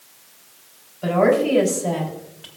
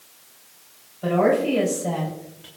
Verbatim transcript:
But Orpheus said,